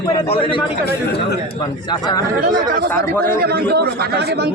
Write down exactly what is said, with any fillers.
তারপরে